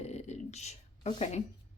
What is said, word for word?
Okay.